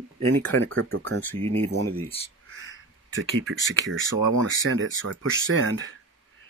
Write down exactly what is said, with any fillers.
any kind of cryptocurrency, you need one of these to keep it secure. So I want to send it, so I push send,